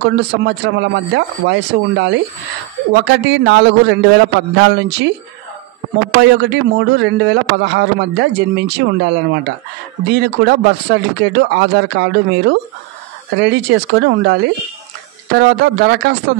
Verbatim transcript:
పదకొండు సంవత్సరముల మధ్య వయసు ఉండాలి. ఒకటి నాలుగు రెండు వేల పద్నాలుగు నుంచి ముప్పై ఒకటి మూడు రెండు వేల పదహారు మధ్య జన్మించి ఉండాలన్నమాట. దీనికి కూడా బర్త్ సర్టిఫికేటు, ఆధార్ కార్డు మీరు రెడీ చేసుకొని ఉండాలి. తర్వాత దరఖాస్తు